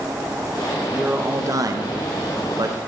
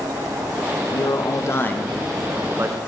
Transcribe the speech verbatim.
We are all dying, but